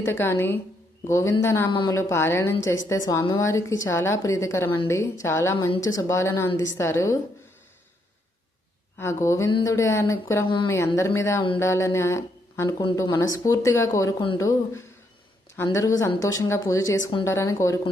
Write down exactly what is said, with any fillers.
కానీ గోవిందనామములు పారాయణం చేస్తే స్వామివారికి చాలా ప్రీతికరమండి. చాలా మంచి శుభాలను అందిస్తారు. ఆ గోవిందుడి అనుగ్రహం మీ అందరి మీద ఉండాలని అనుకుంటూ మనస్ఫూర్తిగా కోరుకుంటూ అందరూ సంతోషంగా పూజ చేసుకుంటారని కోరుకుంటూ